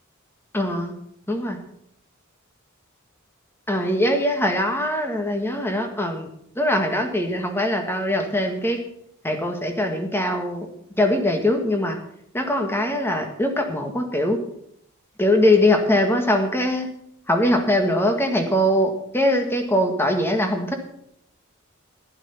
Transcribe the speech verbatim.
Ờ, đúng rồi. Ờ, với với thời đó tao nhớ hồi đó, ờ, tức là hồi đó thì hông phải là tao đi học thêm cái thầy cô sẽ cho điểm cao cho biết đề trước, nhưng mà nó có một cái á là lúc cấp một á, kiểu kiểu, đi đi học thêm á, xong cái hổng đi học thêm nữa, cái thầy cô cái cái cô tỏ vẻ là hông thích.